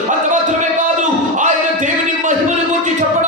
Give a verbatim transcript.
అంత మాత్రమే కాదు, ఆయన దేవుని మహిమను గురించి చెప్పడం